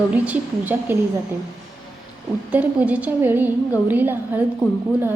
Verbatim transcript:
गौरीची पूजा केली जाते. उत्तर पूजेच्या वेळी गौरीला हळद कुंकू